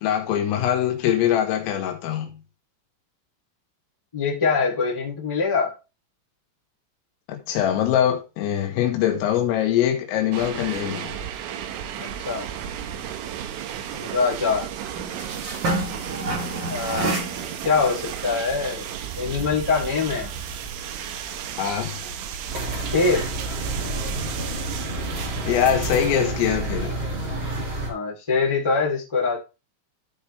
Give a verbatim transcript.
ना कोई महल फिर भी राजा कहलाता हूँ। ये क्या है, कोई हिंट मिलेगा? अच्छा मतलब हिंट देता हूँ मैं, ये एक एनिमल का नेम है। अच्छा, राजा। आ, क्या हो सकता है, एनिमल का नेम है? हाँ शेर। यार सही गेस किया फिर। हाँ शेर ही तो है जिसको राज